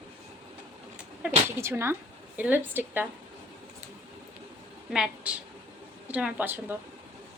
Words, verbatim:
বেশি কিছু না, এই লিপস্টিকটা ম্যাট, এটা আমার পছন্দ।